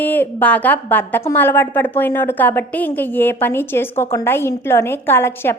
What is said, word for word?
బాగా బద్ధకం అలవాటు పడిపోయినాడు కాబట్టి ఇంకా ఏ పని చేసుకోకుండా ఇంట్లోనే కాలక్షేపం